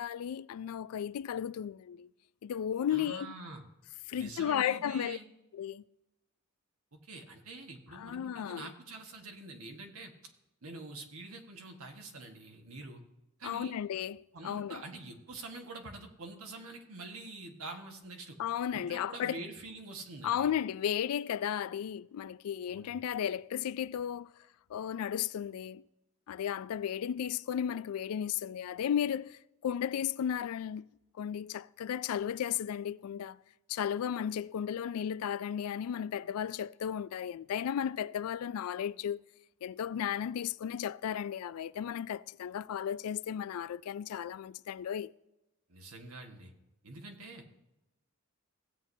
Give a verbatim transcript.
వాడాలి అన్న ఒక ఇది కలుగుతుందండి. ఇది ఆ! ఓన్లీ ఫ్రిడ్జ్ నిజమండి వాడటం ఇది. వల్లేనండి. ఓకే. అంటే ఇప్పుడు మనకుంటుంది ఆ! నాకు చాలా సార్లు జరిగిందండి. ఏంటంటే నేను స్పీడ్‌గా కొంచెం తాగేస్తానండి నీరు. కానీ అవునండి. కొంత అవును. అంటే ఎక్కువ సమయం కూడా పట్టదు. కొంత సమయానికి మళ్ళీ దాహం వేస్తుంది. నెక్స్ట్ అవునండి. ఇంట్లో కూడా అప్పటికి వేడి ఫీలింగొస్తుందండి. అవునండి. వేడే కదా! అది. మనకి అవునండి. ఏంటంటే అది ఎలక్ట్రిసిటీతో ఓహ్, నడుస్తుంది. అది అంత వేడిని తీసుకొని మనకి వేడినిస్తుంది. అదే మీరు కుండ తీసుకున్నారనుకోండి చక్కగా చలువ చేస్తదండి కుండ. చలువ మంచిగా కుండలో నీళ్లు తాగండి అని మన పెద్దవాళ్ళు చెప్తూ ఉంటారు. ఎంతైనా మన పెద్దవాళ్ళు నాలెడ్జ్ ఎంతో జ్ఞానం తీసుకునే చెప్తారండి. అవైతే మనం ఖచ్చితంగా ఫాలో చేస్తే మన ఆరోగ్యానికి చాలా మంచిదండోయ్! నిజంగా అండి. ఎందుకంటే